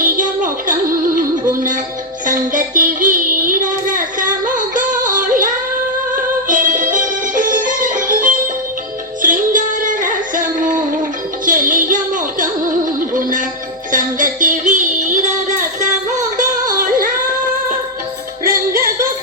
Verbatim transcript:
ముఖంబున సంగతి వీర రసముగోళ శృంగార రసము చెలియ ముఖంబున సంగతి వీర